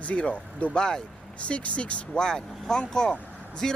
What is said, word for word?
zero. Dubai six six one. Hong Kong zero